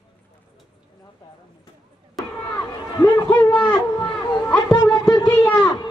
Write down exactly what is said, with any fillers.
من قوة الدولة التركية